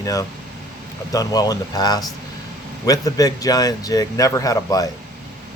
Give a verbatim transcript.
You know, I've done well in the past with the big giant jig, never had a bite.